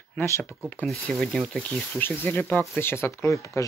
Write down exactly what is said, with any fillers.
Наша покупка на сегодня. Вот такие суши взяли по акции. Сейчас открою и покажу.